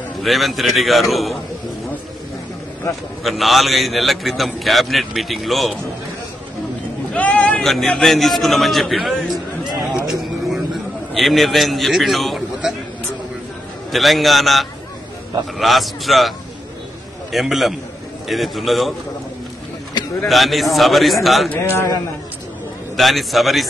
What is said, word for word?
రేవంత్ రెడ్డి గారు ఒక నాలుగైదు నెలల క్రితం కేబినెట్ మీటింగ్ లో ఒక నిర్ణయం తీసుకున్నామని చెప్పిండు. ఏం నిర్ణయం చెప్పిండు? తెలంగాణ రాష్ట్ర ఎంబ్లం ఏదైతే ఉన్నదో దాన్ని సవరిస్తా దాన్ని సవరిస్తా